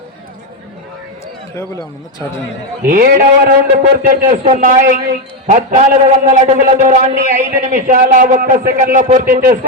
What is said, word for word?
ఏడవ రౌండ్ పూర్తి చేస్తున్నాయి. పద్నాలుగు వందల అడుగుల దూరాన్ని ఐదు నిమిషాల ఒక్క సెకండ్ లో పూర్తి చేస్తున్నాయి.